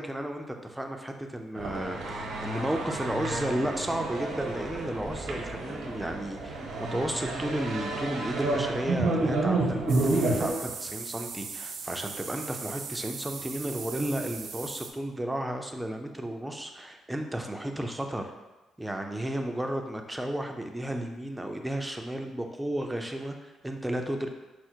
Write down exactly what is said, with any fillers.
يمكن انا وانت اتفقنا في حته ان ان موقف العزل لا صعب جدا، لان العزل كمان يعني متوسط طول ال- طول الايد البشريه لا يتعدى ال- لا يتعدى تسعين سنتي. فعشان تبقى انت في محيط تسعين سنتي من الغوريلا المتوسط طول ذراعها يصل الى متر ونص، انت في محيط الخطر. يعني هي مجرد ما تشوح بايديها اليمين او ايديها الشمال بقوه غاشمه انت لا تدرك